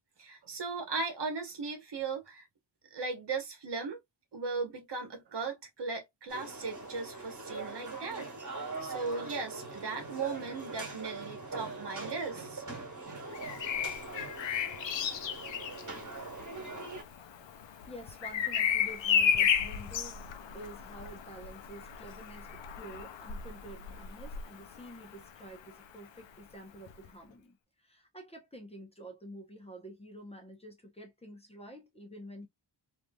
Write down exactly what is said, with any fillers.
So I honestly feel like this film will become a cult cla- classic just for scene like that. So yes, that moment definitely topped my list. Yes, one thing I truly admire about Dhurandhar is how it balances cleverness with pure, unfiltered calmness, and the scene you described is a perfect example of that harmony. I kept thinking throughout the movie how the hero manages to get things right even when